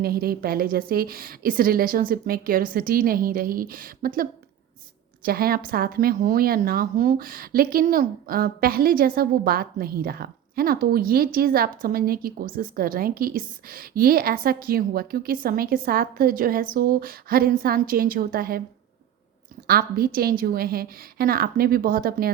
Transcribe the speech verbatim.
नहीं रही, पहले जैसे इस रिलेशनशिप में क्यूरियोसिटी नहीं रही। मतलब चाहे आप साथ में हो या ना हो, लेकिन पहले जैसा वो बात नहीं रहा, है ना। तो ये चीज़ आप समझने की कोशिश कर रहे हैं कि इस ये ऐसा क्यों हुआ, क्योंकि समय के साथ जो है सो हर इंसान चेंज होता है, आप भी चेंज हुए हैं, है ना। आपने भी बहुत अपने